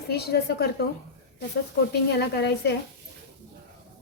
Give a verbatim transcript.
Fish जसं करतो तसंच कोटिंग याला करायचं आहे.